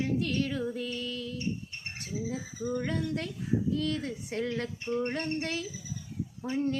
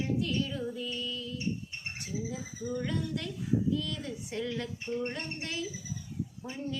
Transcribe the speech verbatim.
சின்ன குழந்தை இது செல்ல குழந்தை